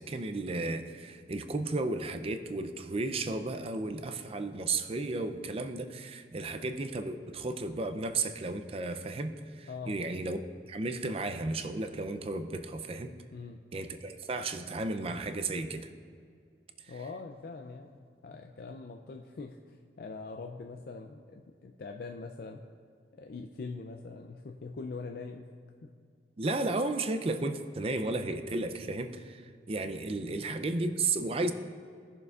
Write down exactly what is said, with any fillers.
لكن ال- الكوبرا والحاجات والطويشة بقى والأفعى المصرية والكلام ده، الحاجات دي انت بتخاطر بقى بنفسك لو انت فاهم. اه. يعني لو اتعاملت معاها، مش هقول لك لو انت ربيتها، فاهم؟ امم. يعني انت ما ينفعش تتعامل مع حاجة زي كده. هو اه فعلا يعني آه، كلام منطقي. يعني اربي مثلا التعبان مثلا يقتلني مثلا، ياكلني وانا نايم. لا لا، هو مش هياكلك وانت نايم ولا هيقتلك، فاهم؟ يعني ال- الحاجات دي بس، وعايز